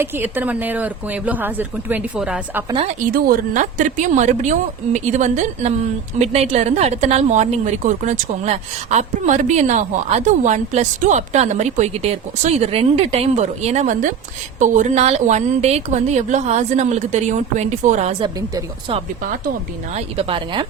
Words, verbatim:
எத்தனை மணி நேரம் இருக்கும், எவ்வளவு ஹார்ஸ் இருக்கும், டுவெண்ட்டி ஃபோர் ஹவர்ஸ். அப்பனா இது ஒரு நாள் திருப்பியும் மறுபடியும் இது வந்து நம் மிட் நைட்ல இருந்து அடுத்த நாள் மார்னிங் வரைக்கும் இருக்குன்னு வச்சுக்கோங்களேன். அப்புறம் மறுபடியும் என்ன ஆகும், அது one plus two up to அந்த மாதிரி போய்கிட்டே இருக்கும். ஸோ இது ரெண்டு டைம் வரும். ஏன்னா வந்து இப்போ ஒரு நாள் ஒன் டேக்கு வந்து எவ்வளவு ஹார்ஸ் நம்மளுக்கு தெரியும், டுவெண்ட்டி ஃபோர் ஹவர்ஸ் அப்படின்னு தெரியும். ஸோ அப்படி பார்த்தோம் அப்படின்னா இப்ப பாருங்க,